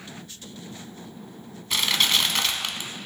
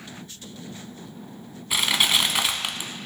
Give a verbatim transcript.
(no speech)